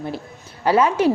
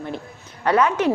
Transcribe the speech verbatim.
అలాంటి